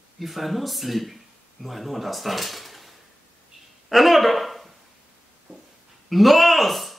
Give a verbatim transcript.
If I don't sleep, no, I don't understand. I know that. Nurse!